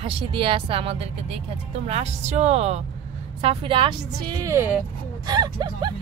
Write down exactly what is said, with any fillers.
হাসি দিয়ে আসা আমাদেরকে দেখাচ্ছে তোমরা আসছো সাফিরা আসছে